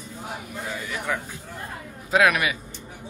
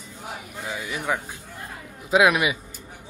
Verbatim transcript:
Indrek. tere nimi?